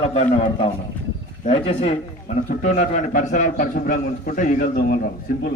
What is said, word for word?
బారిన పడతా ఉన్నాం. దయచేసి మన చుట్టూ ఉన్నటువంటి పరిసరాలు పరిశుభ్రంగా ఉంచుకుంటే ఈగలు దోమలు రావు. సింపుల్.